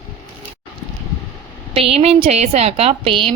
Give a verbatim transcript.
payment చేశాక pay